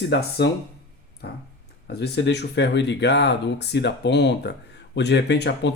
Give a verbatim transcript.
oxidação, tá? Às vezes você deixa o ferro aí ligado, oxida a ponta, ou de repente a ponta